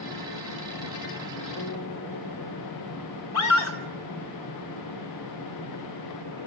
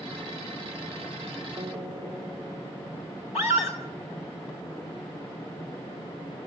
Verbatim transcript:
(no speech)